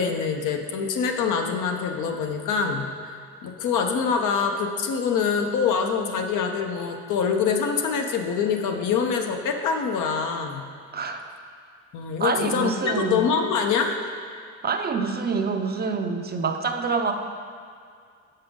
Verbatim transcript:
네, 이제 좀 친했던 아줌마한테 물어보니까 뭐 그 아줌마가 그 친구는 또 와서 자기 아들 뭐 또 얼굴에 상처 낼지 모르니까 위험해서 뺐다는 거야. 어, 이거 아니 진짜 그래도 무슨 너무한 거 아니야? 아니 무슨 이거 무슨 지금 막장 드라마